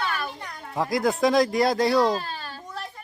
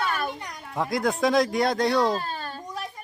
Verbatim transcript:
ফাঁকি দিচ্ছে নাই দিয়া দেখো